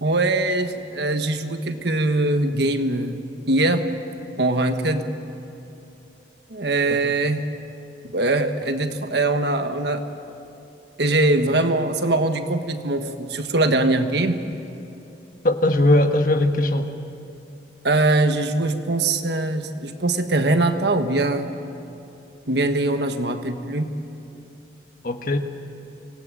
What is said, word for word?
Ouais, euh, j'ai joué quelques games hier en ranked. Et, ouais, et d'être- et on a, on a, et j'ai vraiment, ça m'a rendu complètement fou, surtout la dernière game. T'as t'as joué, t'as joué avec quel champ? Euh, j'ai joué, je pense, euh, je pense que c'était Renata ou bien, ou bien Leona, je me rappelle plus. Ok.